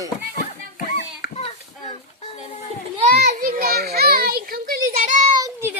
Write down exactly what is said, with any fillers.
không có đi ra đâu gì